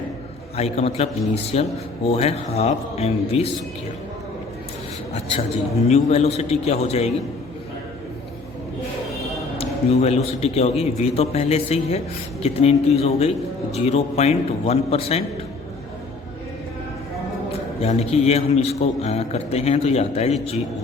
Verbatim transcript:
आई का मतलब इनिशियल, वो है हाफ एम वी स्क्वायर। अच्छा जी, न्यू वेलोसिटी क्या हो जाएगी? न्यू वेलोसिटी क्या होगी? वी तो पहले से ही है, कितनी इंक्रीज हो गई? ज़ीरो पॉइंट वन परसेंट, यानी कि ये हम इसको आ, करते हैं तो ये आता है जी